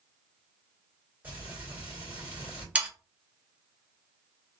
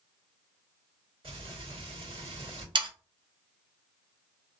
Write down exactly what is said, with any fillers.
(no speech)